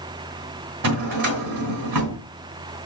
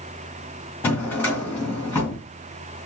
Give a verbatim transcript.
(no speech)